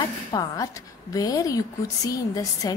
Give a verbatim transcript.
that path where you could see in the center